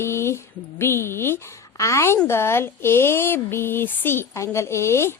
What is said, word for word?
B angle A B C angle A